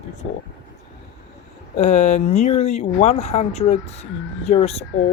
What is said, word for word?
before. Uh, nearly one hundred years old